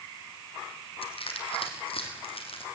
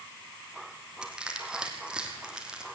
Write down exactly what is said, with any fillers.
(no speech)